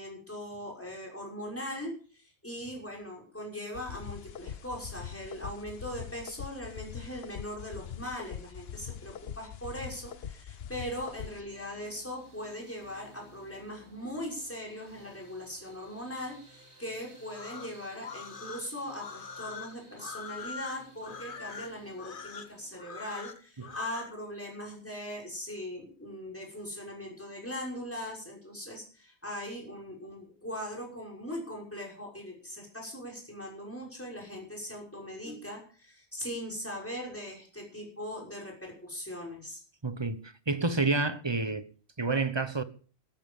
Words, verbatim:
Eh, hormonal y bueno, conlleva a múltiples cosas. El aumento de peso realmente es el menor de los males, la gente se preocupa por eso, pero en realidad eso puede llevar a problemas muy serios en la regulación hormonal que pueden llevar a, incluso a trastornos de personalidad porque cambian la neuroquímica cerebral, a problemas de, sí, de funcionamiento de glándulas. Entonces hay un, un cuadro con, muy complejo y se está subestimando mucho y la gente se automedica sin saber de este tipo de repercusiones. Ok, esto sería eh, igual en caso